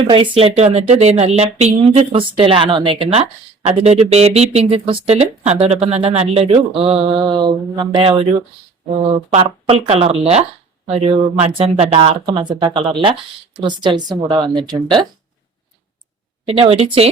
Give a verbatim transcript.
Bracelet വന്നിട്ട് ഇതേ നല്ല പിങ്ക് ക്രിസ്റ്റലാണ് വന്നേക്കുന്നത്. അതിലൊരു ബേബി പിങ്ക് ക്രിസ്റ്റലും അതോടൊപ്പം തന്നെ നല്ലൊരു നമ്മുടെ ഒരു പർപ്പിൾ കളറില് ഒരു മജന്ത ഡാർക്ക് മജന്ത കളറില് ക്രിസ്റ്റൽസും കൂടെ വന്നിട്ടുണ്ട്. പിന്നെ ഒരു ചെയിൻ